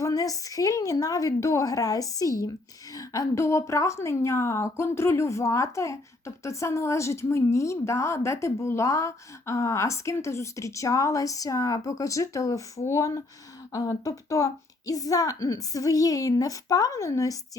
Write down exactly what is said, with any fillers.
Вони схильні навіть до агресії, до прагнення контролювати, тобто це належить мені, да? Де ти була, а з ким ти зустрічалася, покажи телефон. Тобто із-за своєї невпевненості